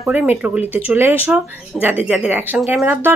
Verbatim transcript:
করে মেট্রোগুলিতে চলে এসো, যাদের যাদের অ্যাকশন ক্যামেরার দরকার।